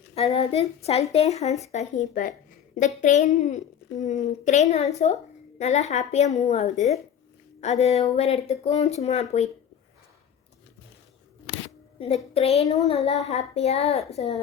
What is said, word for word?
அதாவது சல்தே ஹன்ஸ் கஹீ பர். இந்த crane crane also நல்லா ஹாப்பியாக மூவ் ஆகுது. அது ஒவ்வொரு இடத்துக்கும் சும்மா போய் இந்த க்ரெயினும் நல்லா ஹாப்பியாக